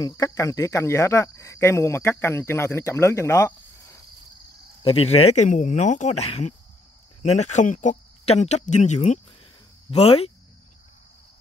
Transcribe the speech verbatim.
cắt cành tỉa cành gì hết á. Cây muồng mà cắt cành chừng nào thì nó chậm lớn chừng đó. Tại vì rễ cây muồng nó có đạm nên nó không có tranh chấp dinh dưỡng với